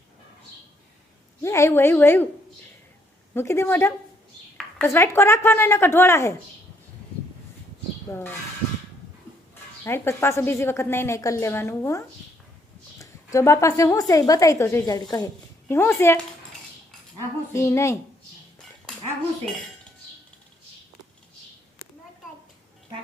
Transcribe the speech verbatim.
એ આવ્યું આવ્યું આવ્યું મૂકી દે મોઢા બસ વાટકો રાખવાનો એના કા ઢોળા હે હાલ પછી પાછો બીજી વખત નહીં નહીં કરી લેવાનું હો જો બાપા છે શું છે એ બતાવી તો જઈ જાડી કહે એ શું છે એ નહીં આ શું છે